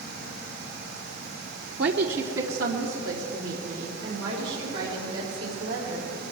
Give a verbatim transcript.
Why did she fix on this place to meet me, and why does she write in Betsy's letter?